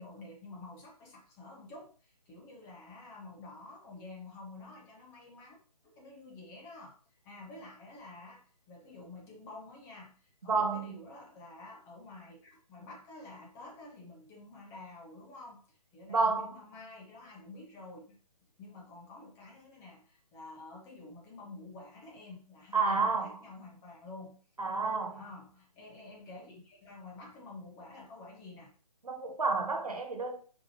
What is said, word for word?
đồ đẹp nhưng mà màu sắc phải sặc sỡ một chút, kiểu như là màu đỏ, màu vàng, màu hồng rồi đó, cho nó may mắn, cho nó vui vẻ đó. À với lại là về cái vụ mà trưng bông đó nha, có một cái Vâng. điều đó là ở ngoài ngoài Bắc á, là Tết á, thì mình trưng hoa đào đúng không? Thì ở đây mình trưng Vâng. hoa mai, cái đó ai cũng biết rồi. Nhưng mà còn có một cái nữa nè, là ở cái vụ mà cái mâm ngũ quả đó em, là hai điều khác À. nhau hoàn toàn luôn. À. À, em em em kể chị nghe coi ngoài Bắc cái mâm ngũ quả là có quả gì nè? Mâm ngũ quả ngoài Bắc nhà em thì đơn